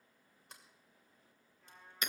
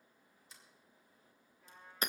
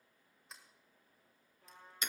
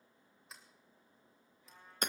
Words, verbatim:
(no speech)